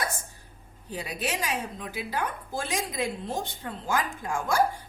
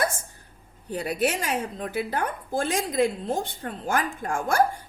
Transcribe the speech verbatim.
Here again I have noted down pollen grain moves from one flower